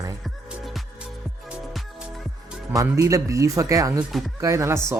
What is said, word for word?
മന്തിയിലെ ബീഫൊക്കെ അങ്ങ് കുക്കായി നല്ല സോ